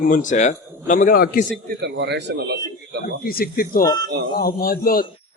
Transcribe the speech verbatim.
ಮುಂಚೆ ನಮಗೆ ಅಕ್ಕಿ ಸಿಕ್ತಿತ್ತಲ್ವಾ, ರೇಷನ್ ಎಲ್ಲ ಸಿಕ್ತಿತ್ತಲ್ವಾ? ಅಕ್ಕಿ ಸಿಕ್ತಿತ್ತು ಮೊದ್ಲು